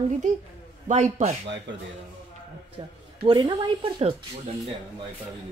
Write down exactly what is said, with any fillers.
थी wiper wiper दे रहा हूँ। अच्छा वो रे ना वाइपर तो वो डंडे हैं, वाइपर अभी